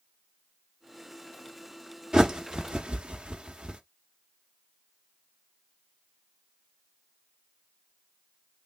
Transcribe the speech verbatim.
(no speech)